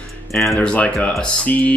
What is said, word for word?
and there's like a, a C